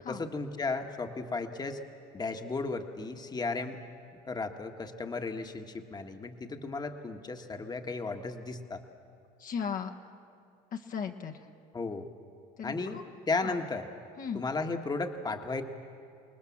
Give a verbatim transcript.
तसं हो. तुमच्या Shopifyच्याच डॅशबोर्डवरती सी-आर-एम राहतं, कस्टमर रिलेशनशिप मॅनेजमेंट. तिथे तुम्हाला तुमच्या सर्व काही ऑर्डर्स दिसतात. अच्छा. असं आहे तर. हो. तरी आणि खूप हां. त्यानंतर हं. तुम्हाला हे प्रॉडक्ट पाठवाय